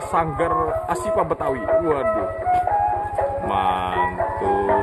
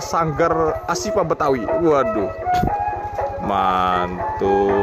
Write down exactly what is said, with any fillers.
Sanggar Asipa Betawi. Waduh, mantul.